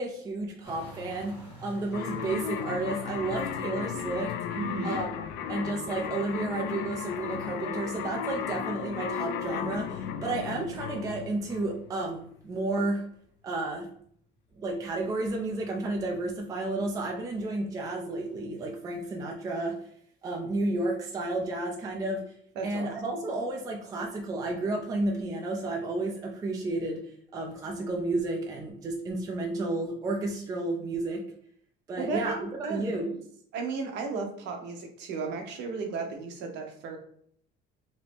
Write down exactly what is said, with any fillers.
A huge pop fan, um, the most basic artist. I love Taylor Swift, um, and just like Olivia Rodrigo, Sabrina Carpenter. So that's like definitely my top genre. But I am trying to get into um more uh like categories of music. I'm trying to diversify a little. So I've been enjoying jazz lately, like Frank Sinatra, um, New York style jazz kind of. That's and awesome. I've also always liked classical. I grew up playing the piano, so I've always appreciated um, classical music and just instrumental, orchestral music. But okay, yeah, to you. I mean, I love pop music too. I'm actually really glad that you said that for